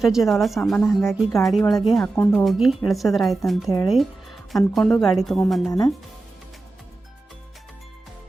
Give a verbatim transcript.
Fridge ಇದಾವಲ್ಲ ಸಾಮಾನು, ಹಾಗಾಗಿ ಗಾಡಿ ಒಳಗೆ ಹಾಕ್ಕೊಂಡು ಹೋಗಿ ಇಳಿಸಿದ್ರಾಯ್ತು ಅಂಥೇಳಿ ಅಂದ್ಕೊಂಡು ಗಾಡಿ ತೊಗೊಂಬಂದಾನ.